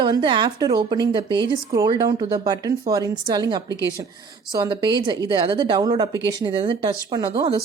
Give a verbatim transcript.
வந்து after opening the page scroll down to the button for installing application. So அந்த page இது அதாவது download application இதை வந்து டச் பண்ணதும் அதை